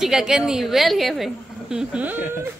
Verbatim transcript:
Chica, qué nivel, jefe.